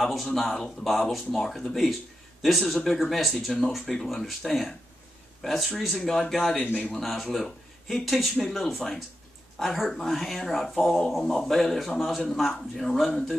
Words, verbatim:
The Bible's an idol. The Bible's the mark of the beast. This is a bigger message than most people understand. That's the reason God guided me when I was little. He'd teach me little things. I'd hurt my hand or I'd fall on my belly or something. I was in the mountains, you know, running through